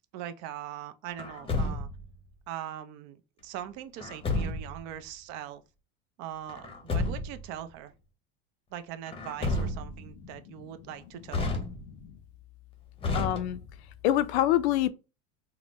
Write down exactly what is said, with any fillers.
like uh I don't know, uh um something to say to your younger self, uh what would you tell her? Like an advice or something that you would like to tell her? Um, it would probably